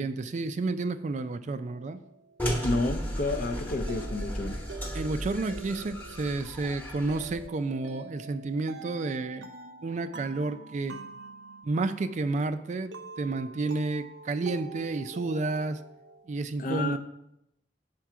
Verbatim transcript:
Sí, sí me entiendes con lo del bochorno, ¿verdad? No, ¿a qué te refieres con bochorno? El bochorno aquí se, se, se conoce como el sentimiento de una calor que más que quemarte te mantiene caliente y sudas y es incómodo. Ah,